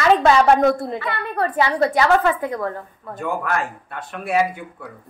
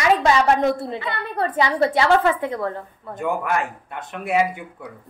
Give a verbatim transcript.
আরেকবার আবার নতুন এটা আমি করছি আমি করছি আবার ফার্স্ট থেকে বলো জ ভাই তার সঙ্গে এক যোগ করো